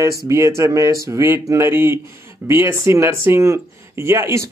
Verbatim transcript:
B H M S, veterinary, B S C nursing या इस